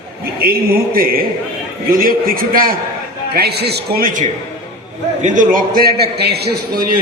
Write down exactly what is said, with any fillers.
এই মুহূর্তে যদিও কিছুটা ক্রাইসিস কমেছে, কিন্তু রক্তের একটা ক্রাইসিস তৈরি